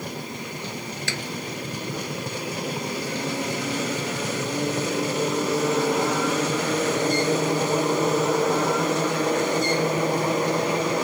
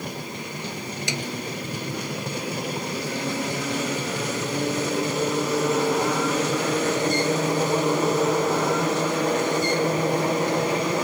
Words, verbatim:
(no speech)